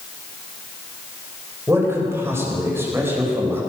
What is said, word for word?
What could possibly express your philosophy?